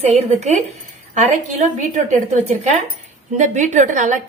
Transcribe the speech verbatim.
செய்யறதுக்கு அரை kilo beetroot எடுத்து வச்சிருக்கேன். இந்த பீட்ரூட் நல்லா